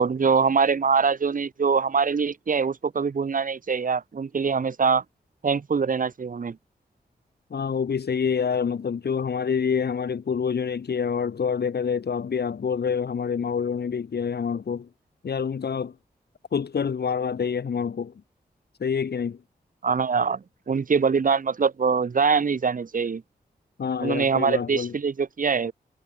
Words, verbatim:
और जो हमारे महाराजों ने जो हमारे लिए किया है उसको कभी भूलना नहीं चाहिए यार, उनके लिए हमेशा थैंकफुल रहना चाहिए हमें। हाँ वो भी सही है यार, मतलब जो हमारे लिए हमारे पूर्वजों ने किया, और तो और देखा जाए तो आप भी आप बोल रहे हो हमारे मावलों ने भी किया है हमारे को, यार उनका खुद कर्ज मारना चाहिए हमारे को। सही है कि नहीं? हमें यार उनके बलिदान मतलब अ, जाया नहीं जाने चाहिए। हाँ यार उन्होंने सही हमारे बात देश बोली। के लिए जो किया है